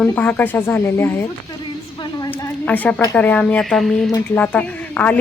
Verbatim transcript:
पहा कशा झालेल्या आहेत. अशा प्रकारे आम्ही आता मी म्हटलं आता आले